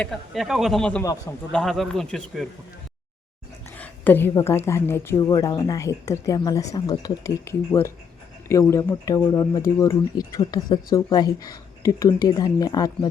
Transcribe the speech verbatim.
एका एका गोदामाचा माप सांगतो, दहा हजार दोनशे स्क्वेअर फूट. तर हे बघा धान्याची गोडाऊन आहेत. तर ते आम्हाला सांगत होते की वर एवढ्या मोठ्या गोडाऊनमध्ये वरून एक छोटासा चौक आहे, तिथून ते धान्य आतमध्ये